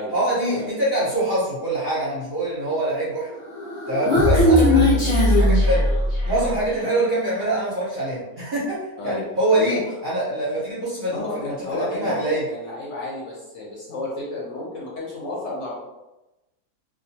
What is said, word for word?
اه دي دي ترجع لسوء حظ وكل حاجه، انا مش بقول ان هو لعيب وحش تمام، بس انا في حاجات حلوه. معظم الحاجات الحلوه اللي كان بيعملها انا ما اتفرجتش عليها. اه يعني هو ليه انا لما تيجي تبص في لا هو في كان الماتشات هو كان القديمه لعيب هتلاقيه كان لعيب عادي، بس بس هو الفكره انه ممكن ما كانش موفق مع